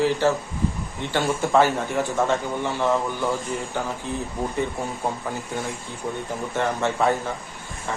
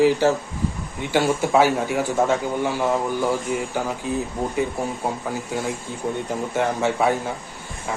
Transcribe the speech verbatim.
এটা রিটার্ন করতে পারি না, ঠিক আছে। দাদাকে বললাম, দাদা বললো যে এটা নাকি বোটের কোন কোম্পানির থেকে নাকি কী করে রিটার্ন করতে, ভাই পারি না।